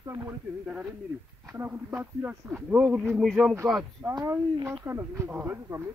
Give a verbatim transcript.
samuoneke ndakaremiriwa kana kuti batsira shuwa ndo kuti muisha mukati ai wakana zvimwe zvacho kamwe